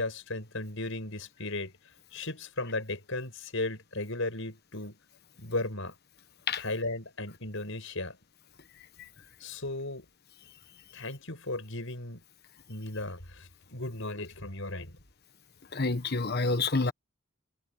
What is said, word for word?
strengthened during this period. Ships from the Deccan sailed regularly to Burma, Thailand, and Indonesia. So, thank you for giving me the good knowledge from your end. Thank you. I also